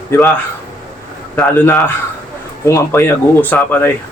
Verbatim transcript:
Di ba? Lalo na kung ang pinag-uusapan ay